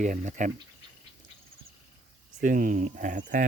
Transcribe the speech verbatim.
เรียนนะครับซึ่งหากท่าน